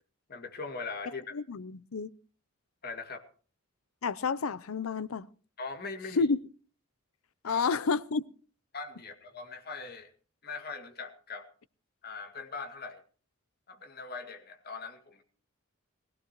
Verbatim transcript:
มันเป็นช่วงเวลาที่แบบไม่หลังทีอะไรนะครับแอบชอบสาวข้างบ้านเปล่าอ๋อไม่ไม่มีอ๋อ อ่าบ้านเดี่ยวแล้วก็ไม่ค่อยไม่ค่อยรู้จักกับอ่าเพื่อนบ้านเท่าไหร่ถ้าเป็นในวัยเด็กเนี่ยตอนนั้นผม